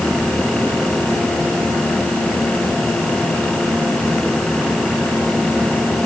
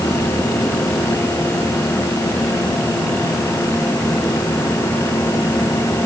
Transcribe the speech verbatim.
(no speech)